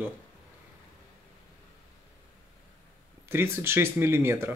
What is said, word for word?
тридцать шесть миллиметров.